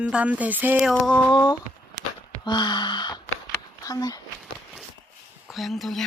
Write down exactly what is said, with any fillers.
밤 되세요. 와, 하늘 고양동이